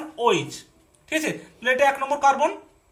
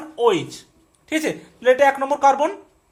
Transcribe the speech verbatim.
OH, ঠিক আছে। তাহলে এটা এক নম্বর কার্বন।